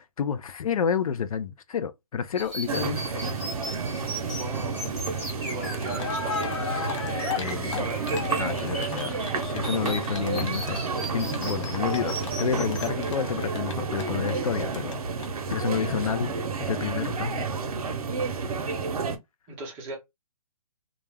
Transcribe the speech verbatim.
tuvo cero euros de daños, cero, pero cero literalmente. Eso no lo hizo ni... Bueno, no digo, te voy a preguntar qué cuál te parece el mejor película de la historia, pero eso no lo hizo nadie de primero. Entonces, ¿qué sea?